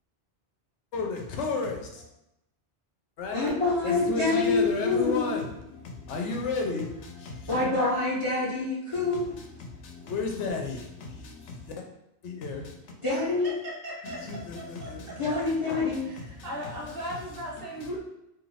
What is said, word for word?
For the chorus. Right? Let's do it together, everyone. Are you ready? Bye bye, Daddy Cool. Where's Daddy? Daddy here. Daddy? Daddy, Daddy. I, I'm glad he's not saying who.